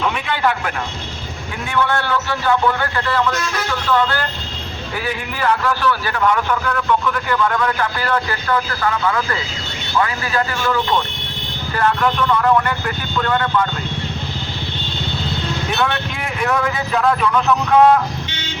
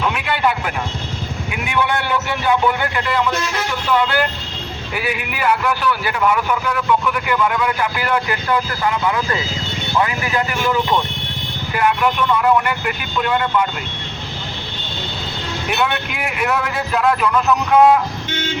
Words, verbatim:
ভূমিকাই থাকবে না। হিন্দি বলার লোকজন যা বলবে সেটাই আমাদের মেনে চলতে হবে। এই যে হিন্দির আগ্রাসন, যেটা ভারত সরকারের পক্ষ থেকে বারে বারে চাপিয়ে দেওয়ার চেষ্টা হচ্ছে সারা ভারতে অহিন্দি জাতিগুলোর উপর, সেই আগ্রাসন আরও অনেক বেশি পরিমাণে বাড়বে। এভাবে কি এভাবে যে যারা জনসংখ্যা